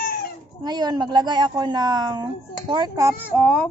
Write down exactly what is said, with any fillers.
Ngayon, maglagay ako ng four cups of